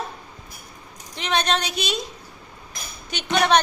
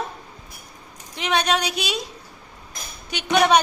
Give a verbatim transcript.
তুমি বাজাও দেখি, ঠিক করে বাজাও।